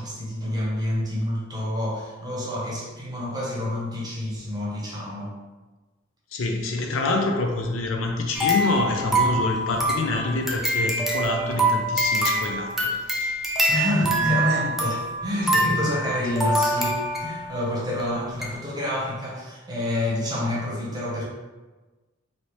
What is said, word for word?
Vestiti negli ambienti molto, non lo so, che esprimono quasi romanticismo, diciamo. Sì, sì, e tra l'altro a proposito di romanticismo è famoso il Parco di Nelli perché è popolato di tantissimi scoiattoli. Veramente, che cosa carina, sì. Allora porterò la macchina fotografica e diciamo ne approfitterò per